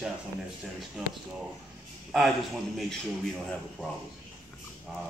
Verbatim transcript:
shots on that kind of stuff. So I just wanted to make sure we don't have a problem. Uh,